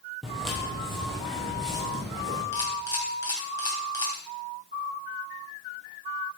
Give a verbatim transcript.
(no speech)